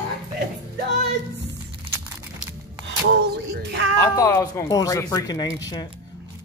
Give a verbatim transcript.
That's nuts. Holy cow. I thought I was going oh, crazy. Oh, it's a freaking ancient.